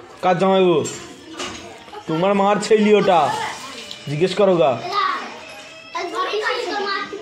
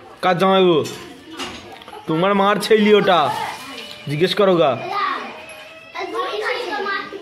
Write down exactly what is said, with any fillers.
কার জামাইবু? তোমার মার ছেলে ওটা, জিজ্ঞেস করো গা।